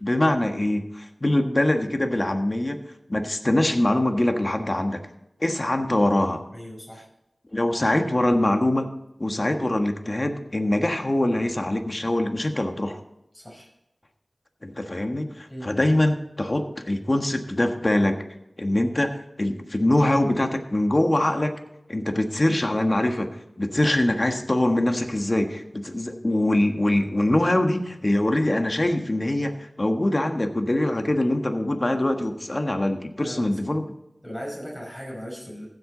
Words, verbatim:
بمعنى ايه؟ بالبلدي كده بالعاميه، ما تستناش المعلومه تجيلك لحد عندك، اسعى انت وراها. ايوه صح. لو سعيت ورا المعلومه وسعيت ورا الاجتهاد، النجاح هو اللي هيسعى عليك، مش هو اللي مش انت اللي تروح له. صح. انت فاهمني؟ امم. فدايما تحط الكونسبت ده في بالك، ان انت ال- في النو هاو بتاعتك من جوه عقلك، انت بتسيرش على المعرفه، بتسيرش انك عايز تطور من نفسك ازاي، بت... وال... وال... والنو هاو دي هي اوريدي انا شايف ان هي موجوده عندك، والدليل على كده اللي انت موجود معايا دلوقتي وبتسالني على ايوه البيرسونال بالظبط. ديفلوبمنت. طب انا عايز اسالك على حاجه معلش في